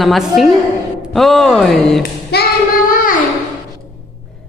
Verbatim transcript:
Massinha? Oi!